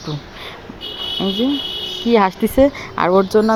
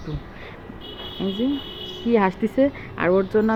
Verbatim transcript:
এই যে কি হাসতেছে, আর ওর জন্য